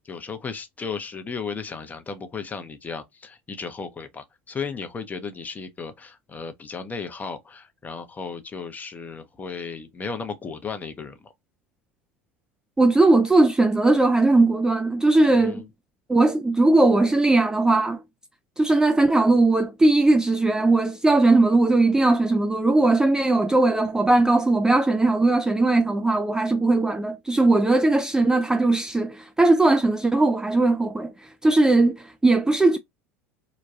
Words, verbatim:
有时候会就是略微的想想，但不会像你这样一直后悔吧。所以你会觉得你是一个呃比较内耗，然后就是会没有那么果断的一个人吗？我觉得我做选择的时候还是很果断的，就是嗯我如果我是丽雅的话，就是那三条路，我第一个直觉我要选什么路，我就一定要选什么路。如果我身边有周围的伙伴告诉我不要选那条路，要选另外一条的话，我还是不会管的。就是我觉得这个是，那它就是。但是做完选择之后，我还是会后悔，就是也不是。